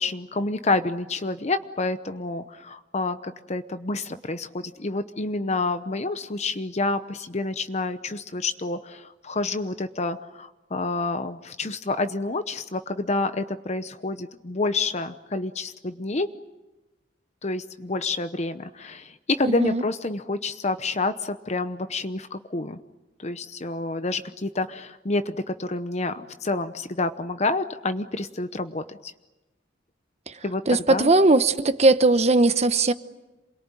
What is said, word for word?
очень коммуникабельный человек, поэтому, а, как-то это быстро происходит. И вот именно в моем случае я по себе начинаю чувствовать, что вхожу вот это, а, в чувство одиночества, когда это происходит большее количество дней, то есть большее время, и когда мне Мгм. просто не хочется общаться прям вообще ни в какую. То есть, э, даже какие-то методы, которые мне в целом всегда помогают, они перестают работать. И вот То есть, тогда по-твоему, все-таки это уже не совсем